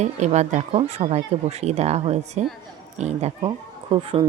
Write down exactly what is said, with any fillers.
এবার দেখো সবাইকে বসিয়ে দেওয়া হয়েছে। এই দেখো খুব সুন্দর